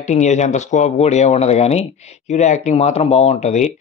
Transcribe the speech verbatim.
Acting చేసేంత scope కూడా ఏముండదు, కానీ హీరో యాక్టింగ్ మాత్రం బాగుంటుంది.